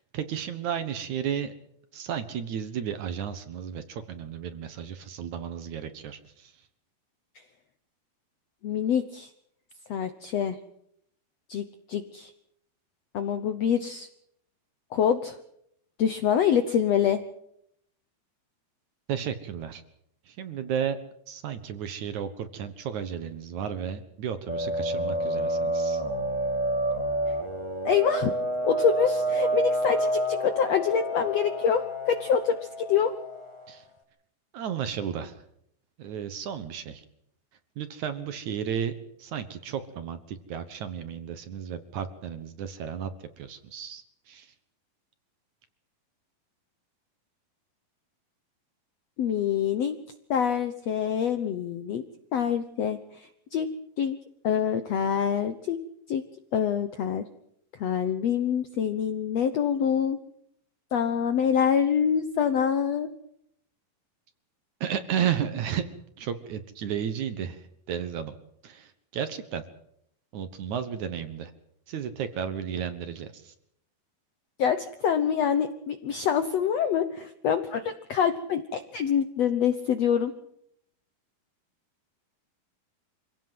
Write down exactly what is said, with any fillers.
Peki şimdi aynı şiiri sanki gizli bir ajansınız ve çok önemli bir mesajı fısıldamanız gerekiyor. Minik, serçe, cik cik. Ama bu bir kod düşmana iletilmeli. Teşekkürler. Şimdi de sanki bu şiiri okurken çok aceleniz var ve bir otobüsü kaçırmak üzeresiniz. Eyvah! Otobüs! Minik serçe cik cik öter. Acele etmem gerekiyor. Kaçıyor, otobüs gidiyor. Anlaşıldı. Ee, son bir şey. Lütfen bu şiiri sanki çok romantik bir akşam yemeğindesiniz ve partnerinizle serenat yapıyorsunuz. Minik serçe, minik serçe, cik cik öter, cik cik öter. Kalbim seninle dolu, nameler sana. Çok etkileyiciydi Deniz Hanım. Gerçekten unutulmaz bir deneyimdi. Sizi tekrar bilgilendireceğiz. Gerçekten mi? Yani bir, bir şansım var mı? Ben burada kalbimin en derinliklerinde hissediyorum.